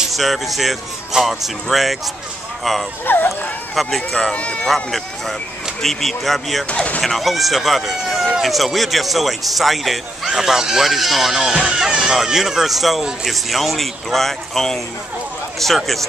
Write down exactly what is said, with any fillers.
Services, Parks and Recs, uh, Public um, Department of uh, D B W, and a host of others. And so we're just so excited about what is going on. Uh, Universal is the only black-owned circus